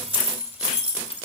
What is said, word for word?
(no speech)